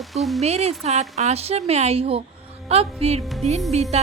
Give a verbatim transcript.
तुम मेरे साथ आश्रम में आई हो। अब फिर दिन बीता